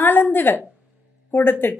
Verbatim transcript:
താലന്തുകൾ കൊടുത്തിട്ട്